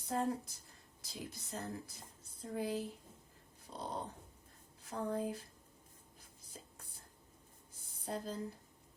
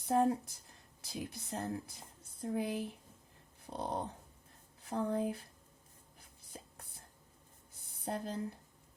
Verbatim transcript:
percent, two percent, three, four, five, six, seven,